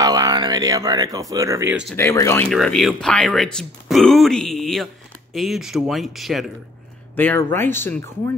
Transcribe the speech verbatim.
Hello, on a video vertical food reviews. Today we're going to review Pirate's Booty Aged White Cheddar. They are rice and corn